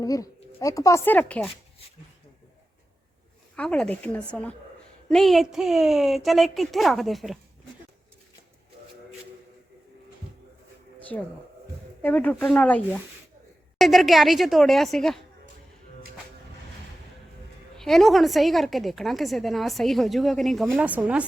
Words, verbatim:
ਵੀਰ ਇੱਕ ਪਾਸੇ ਰੱਖਿਆ ਆਹ ਵਾਲਾ ਦੇਖ ਕਿੰਨਾ ਸੋਹਣਾ ਨਹੀਂ ਇੱਥੇ ਚਲ ਇੱਕ ਇੱਥੇ ਰੱਖ ਦੇ ਫਿਰ ਚਲੋ ਇਹ ਵੀ ਟੁੱਟਣ ਵਾਲਾ ਹੀ ਆ इधर क्यारी च तोड़िया सीगा इनू हुण सही करके देखना किसी दिन आ सही हो जाऊगा कि नहीं गमला सोहना